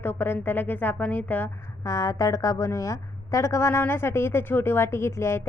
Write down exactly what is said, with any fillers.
तोपर्यंत लगेच आपण इथं तडका बनवूया। तडका बनवण्यासाठी इथं छोटी वाटी घेतली आहे।